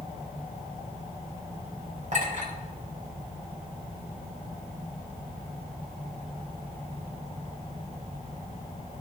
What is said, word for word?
(no speech)